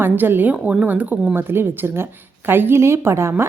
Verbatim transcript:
மஞ்சள்லேயும் ஒன்று வந்து குங்குமத்துலேயும் வச்சுருங்க. கையிலே படாமல்